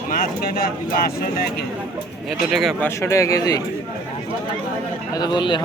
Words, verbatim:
মাছ কাটা পাঁচশো টাকা। এত টাকা পাঁচশো টাকা কেজি? এত বললে